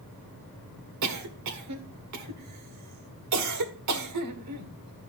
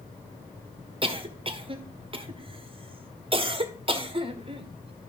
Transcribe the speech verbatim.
(no speech)